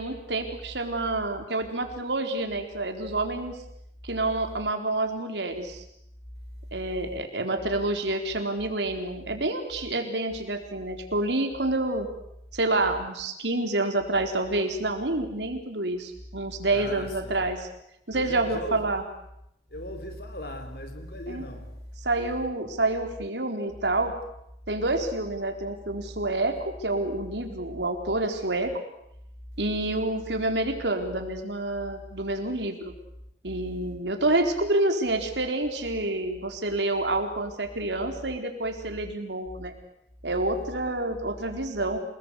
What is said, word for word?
muito tempo que chama, que é uma trilogia, né, que é dos homens que não amavam as mulheres. É, é uma trilogia que chama Millennium. É bem, antiga, é bem antiga assim, né? Tipo, eu li quando eu, sei lá, uns quinze anos atrás, talvez. Não, nem, nem tudo isso. Uns dez ah, anos sim. atrás. Não sei se já ouviu falar. Eu ouvi falar, mas nunca li, é. não. Saiu, saiu o filme e tal. Tem dois filmes, né? Tem um filme sueco, que é o, o livro, o autor é sueco, e o filme americano, da mesma, do mesmo livro. E eu tô redescobrindo, assim, é diferente você ler algo quando você é criança e depois você lê de novo, né? É outra, outra visão.